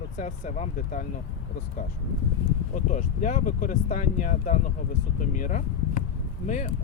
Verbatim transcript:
Це все вам детально розкажу. Отож, для використання даного висотоміра ми